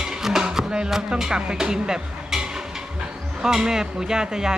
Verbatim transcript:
เลยเราต้องกลับไปกินแบบพ่อแม่ปู่ย่าตายาย